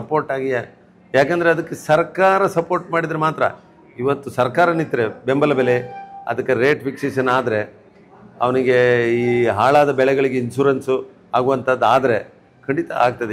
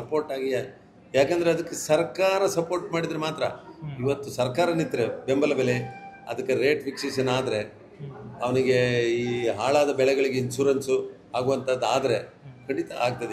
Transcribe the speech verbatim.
Support ಆಗಿ, ಯಾಕಂದರೆ ಅದಕ್ಕೆ ಸರ್ಕಾರ ಸಪೋರ್ಟ್ ಮಾಡಿದರೆ ಮಾತ್ರ. ಇವತ್ತು ಸರ್ಕಾರ ನಿಂತರೆ ಬೆಂಬಲ ಬೆಲೆ, ಅದಕ್ಕೆ ರೇಟ್ ಫಿಕ್ಸೇಷನ್ ಆದರೆ, ಅವನಿಗೆ ಈ ಹಾಳಾದ ಬೆಳೆಗಳಿಗೆ ಇನ್ಶೂರೆನ್ಸು ಆಗುವಂಥದ್ದು ಆದರೆ ಖಂಡಿತ ಆಗ್ತದೆ.